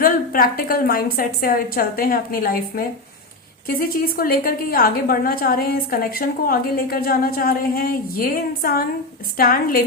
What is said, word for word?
practical mindset से चलते हैं अपनी लाइफ में, किसी चीज को लेकर के ये आगे बढ़ना चाह रहे हैं, इस कनेक्शन को आगे लेकर जाना चाह रहे हैं, ये इंसान स्टैंड ले